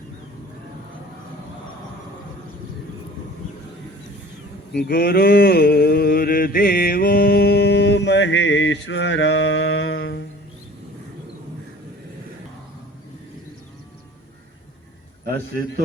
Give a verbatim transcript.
गुरुर्देवो महेश्वरा असतो